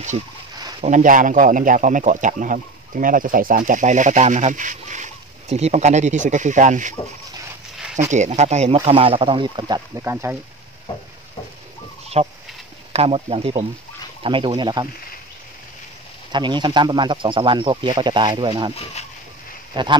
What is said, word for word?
ฉีดพวกน้ำยามันก็น้ำยาก็ไม่เกาะจับนะครับถึงแม้เราจะใส่สารจับใบแล้วก็ตามนะครับสิ่งที่ป้องกันได้ดีที่สุดก็คือการสังเกตนะครับถ้าเห็นมดเข้ามาเราก็ต้องรีบกำจัดโดยการใช้ช็อคฆ่ามดอย่างที่ผมทำให้ดูเนี่ยแหละครับทำอย่างนี้ซ้ำๆประมาณสักสองสามวันพวกเพี้ยก็จะตายด้วยนะครับแต่ถ้า